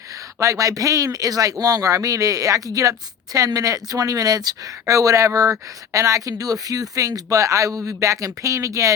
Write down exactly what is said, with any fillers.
like, my pain is, like, longer. I mean, it, I can get up ten minutes, twenty minutes, or whatever, and I can do a few things, but I will be back in pain again.